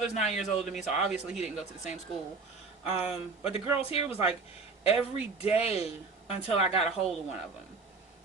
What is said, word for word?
was nine years older than me, so obviously he didn't go to the same school. Um, but the girls here was like every day until I got a hold of one of them.